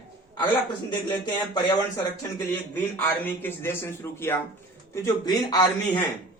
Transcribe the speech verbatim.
अगला प्रश्न देख लेते हैं, पर्यावरण संरक्षण के लिए ग्रीन आर्मी किस देश ने शुरू किया? तो जो ग्रीन आर्मी है